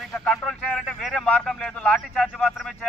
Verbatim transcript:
Control చేయాలంటే వేరే మార్గం లేదు, లాఠీ చార్జ్ మాత్రమే చేయాలి.